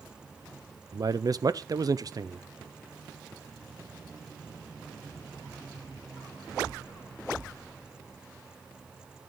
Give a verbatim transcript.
Might have missed much. That was interesting.